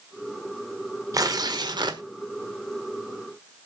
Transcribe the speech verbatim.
(no speech)